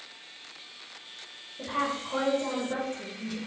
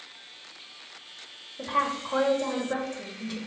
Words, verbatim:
The path coiled down abruptly into